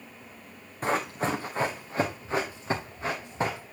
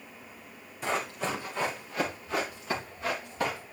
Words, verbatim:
(no speech)